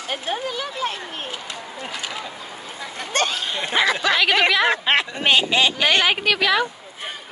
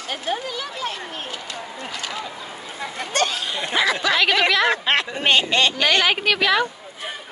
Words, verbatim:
It doesn't look like me. Lijkt het op jou? Nee. Nee, lijkt het niet op jou?